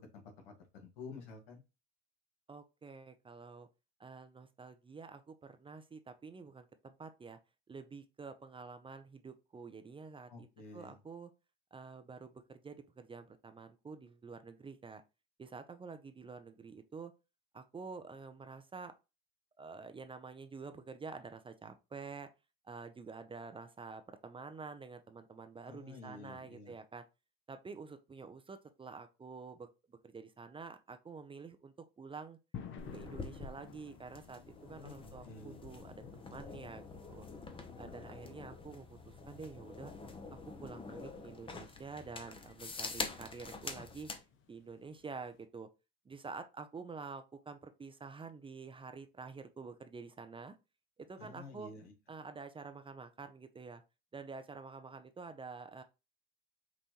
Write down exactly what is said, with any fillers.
ke tempat-tempat tertentu misalkan? Oke, kalau, eee, nostalgia aku pernah sih, tapi ini bukan ke tempat ya, lebih ke pengalaman hidupku. Jadinya saat itu tuh Oke. aku, eee, baru bekerja di pekerjaan pertamaanku di luar negeri, Kak. Di saat aku lagi di luar negeri itu, aku, eee, merasa, eee, ya namanya juga bekerja ada rasa capek, eee, juga ada rasa pertemanan dengan teman-teman baru di Oh, iya sana gitu iya. ya kan. Tapi usut punya usut setelah aku bek bekerja di sana, aku memilih untuk pulang ke Indonesia lagi karena saat itu kan orang tuaku Oke. butuh ada teman ya gitu. Eee, dan akhirnya aku memutuskan deh, ya udah aku pulang lagi ke Indonesia dan, eee, mencari karirku lagi di Indonesia gitu. Di saat aku melakukan perpisahan di hari terakhirku bekerja di sana, itu kan Ah, aku, iya iya. eee, ada acara makan-makan gitu ya, dan di acara makan-makan itu ada, eee